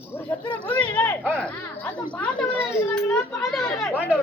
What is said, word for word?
ஒரு சத்திர பூமியிலே அந்த பாண்டவர்கள் பாண்டவர்கள்